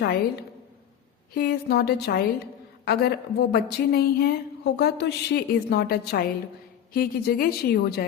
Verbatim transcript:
child. He is not a child. अगर वो बच्ची नहीं है होगा तो she is not a child. he की जगह she हो जाए.